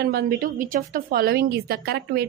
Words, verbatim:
ಬಂದ್ಬಿಟ್ಟು which of the following is the correct way